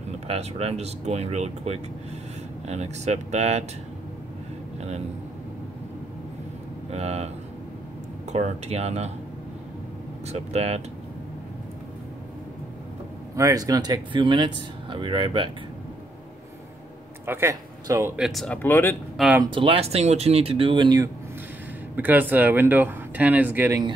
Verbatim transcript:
in the password. I'm just going real quick and accept that, and then uh, Cortiana, accept that. Alright, it's gonna take a few minutes. I'll be right back. Okay, so it's uploaded. Um, the last thing what you need to do when you, because uh, Windows ten is getting